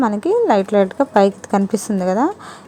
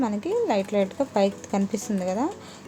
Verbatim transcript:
మనకి లైట్ లైట్గా పైకి కనిపిస్తుంది కదా,